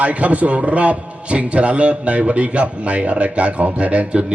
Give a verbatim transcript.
ไปเข้าสู่รอบชิงชนะเลิศในวันนี้ครับในรายการของไทยแลนด์จุด